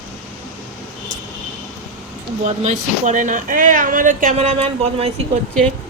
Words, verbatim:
বদমাইশি করে না, এ আমাদের ক্যামেরাম্যান বদমাইশি করছে।